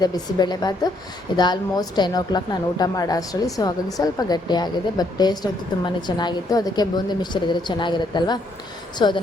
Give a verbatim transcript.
ಬಿಸಿಬೇಳೆಬಾತು ಇದು almost ten ಓ clock ನಾನು ಊಟ ಮಾಡೋ ಅಷ್ಟರಲ್ಲಿ. ಸೊ ಹಾಗಾಗಿ ಸ್ವಲ್ಪ ಗಟ್ಟಿಯಾಗಿದೆ, ಬಟ್ ಟೇಸ್ಟ್ ಅಂತೂ ತುಂಬಾ ಚೆನ್ನಾಗಿತ್ತು. ಅದಕ್ಕೆ ಬೂಂದಿ ಮಿಕ್ಸ್ಚರ್ ಇದ್ದರೆ ಚೆನ್ನಾಗಿರುತ್ತಲ್ವ. ಸೊ ಅದನ್ನು